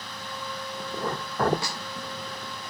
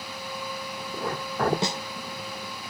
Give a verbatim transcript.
(no speech)